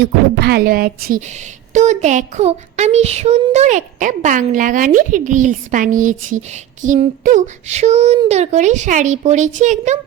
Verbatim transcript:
খুব ভালো আছি। তো দেখো আমি সুন্দর একটা বাংলা গানের রিলস বানিয়েছি, কিন্তু সুন্দর করে শাড়ি পরেছি, একদম